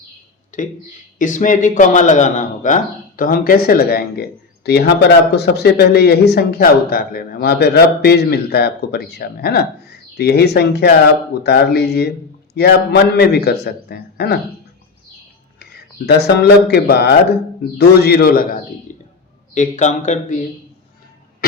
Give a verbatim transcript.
ठीक, इसमें यदि कॉमा लगाना होगा तो हम कैसे लगाएंगे? तो यहाँ पर आपको सबसे पहले यही संख्या उतार लेना है, वहाँ पे रफ पेज मिलता है आपको परीक्षा में, है ना। तो यही संख्या आप उतार लीजिए, या आप मन में भी कर सकते हैं, है ना। दशमलव के बाद दो जीरो लगा दीजिए, एक काम कर दिए।